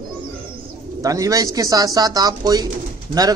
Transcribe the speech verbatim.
दानिश भाई इसके साथ साथ आप कोई नर